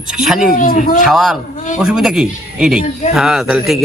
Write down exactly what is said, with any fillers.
শালি শাওয়াল অসুবিধা কি এইটাই। হ্যাঁ তাহলে ঠিক